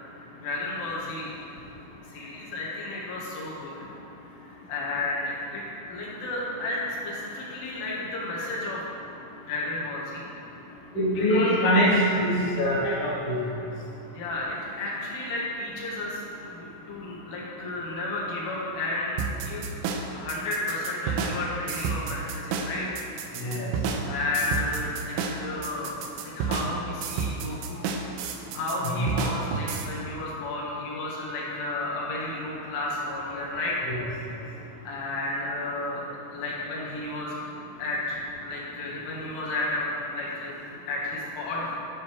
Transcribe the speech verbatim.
Dragon Ball Z series. I think it was so good, and it like the I specifically like the message of Dragon Ball Z It because really connects this uh, kind of visuals. yeah, it actually like teaches us to like uh, never give up and give hundred percent when you are training or practicing, right? Yes. And uh, like uh, like how we see Goku, how he was like when he was born, he was uh, like uh, a very low class warrior, right? Yes, yes. And uh, like when he was at like uh, when he was at uh, like uh, at his pod,